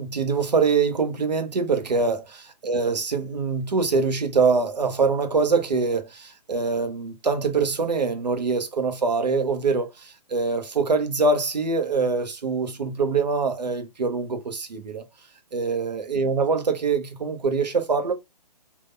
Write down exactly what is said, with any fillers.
Ti devo fare i complimenti perché, ehm, se mhmm, tu sei riuscita a fare una cosa che, ehm, tante persone non riescono a fare, ovvero, ehm, focalizzarsi, ehm, su sul problema, ehm, il più a lungo possibile. Ehm, e una volta che che comunque riesci a farlo